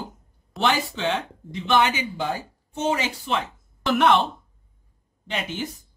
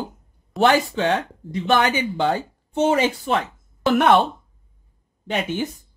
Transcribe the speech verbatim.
y square divided by four x y. So now that is